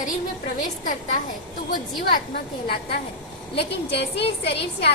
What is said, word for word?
शरीर में प्रवेश करता है तो वो जीवात्मा कहलाता है। लेकिन जैसे ही शरीर से